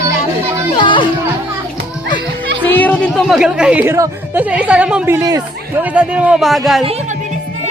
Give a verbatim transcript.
Si Hero din tumagal kay Hero. Tapos yung isa namang bilis. Yung isa din mabagal.